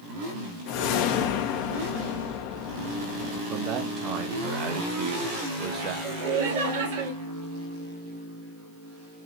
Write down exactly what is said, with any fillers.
From that time, her attitude was that